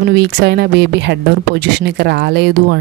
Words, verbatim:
weeks అయినా baby head down పొజిషన్కి రాలేదు